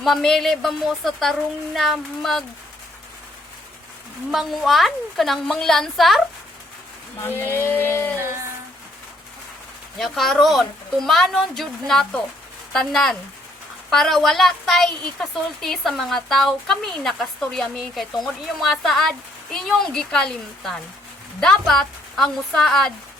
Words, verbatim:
Mamili ba mo sa tarong na mag manguan kanang manglansar? Yes. Ya karon, tumanon jud nato tanan para wala tay ikasulti sa mga tao. Kami nakastoryami kay tungod inyong mga saad, inyong gikalimtan. Dapat ang usaad